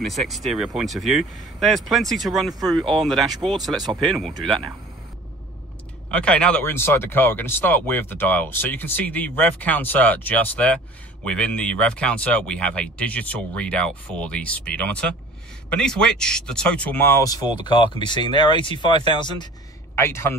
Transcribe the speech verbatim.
this exterior point of view. There's plenty to run through on the dashboard, so let's hop in and we'll do that now. Okay, now that we're inside the car, we're going to start with the dials. So you can see the rev counter just there. Within the rev counter, we have a digital readout for the speedometer, beneath which the total miles for the car can be seen there, eighty-five thousand eight hundred